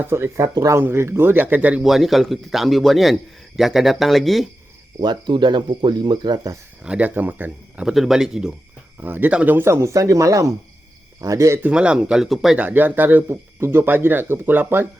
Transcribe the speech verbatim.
masuk satu round kedua, dia akan cari buah ni. Kalau kita tak ambil buah ni kan, dia akan datang lagi waktu dalam pukul lima ke atas. Ha, dia akan makan. Lepas tu dia balik tidur. Ha, dia tak macam musang. Musang dia malam. Ha, dia aktif malam. Kalau tupai tak. Dia antara tujuh pagi nak ke pukul lapan,